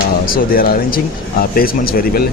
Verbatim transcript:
Uh, so they are arranging uh, placements very well.